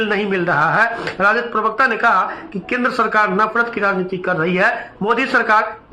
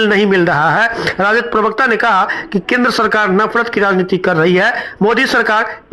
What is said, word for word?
नहीं मिल रहा है। राजद प्रवक्ता ने कहा कि केंद्र सरकार नफरत की राजनीति कर रही है। मोदी सरकार